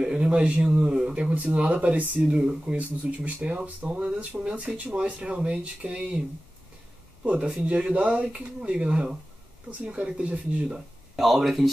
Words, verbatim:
Eu não imagino ter acontecido nada parecido com isso nos últimos tempos, então é nesses momentos que a gente mostra realmente quem, pô, tá a fim de ajudar e quem não liga, na real. Então seja um cara que esteja a fim de ajudar. A obra que a gente